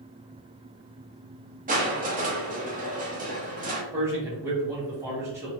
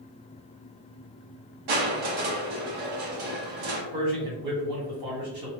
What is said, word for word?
Pershing had whipped one of the farmer's children.